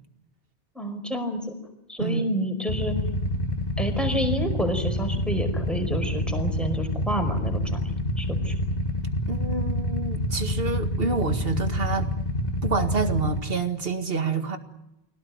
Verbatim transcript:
哦，这样子，所以嗯。你就是诶，但是英国的学校是不是也可以就是中间就是跨嘛那个专业，是不是？嗯，其实因为我觉得它不管再怎么偏经济还是会